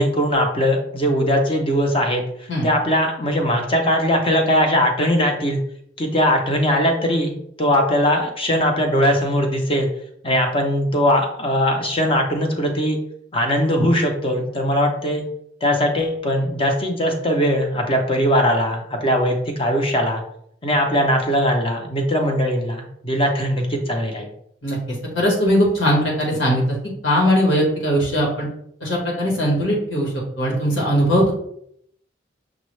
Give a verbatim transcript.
जेणेकरून आपलं जे उद्याचे दिवस आहेत, ते हं. आपल्या म्हणजे मागच्या काळातल्या आपल्याला काही अशा आठवणी राहतील, की त्या आठवणी आल्या तरी तो आपल्याला क्षण आपल्या डोळ्यासमोर दिसेल आणि आपण तो अ, अ, क्षण आठवूनच कुठेतरी आनंद होऊ शकतो. तर मला वाटतंय त्यासाठी आपण जास्तीत जास्त वेळ आपल्या परिवाराला, आपल्या वैयक्तिक आयुष्याला आणि आपल्या नातलगांना, मित्रमंडळींना दिला तर नक्कीच चांगले राहील. नक्कीच. तर खरंच तुम्ही खूप छान प्रकारे सांगितलत, की काम आणि वैयक्तिक आयुष्य आपण कशाप्रकारे संतुलित ठेवू शकतो आणि तुमचा अनुभव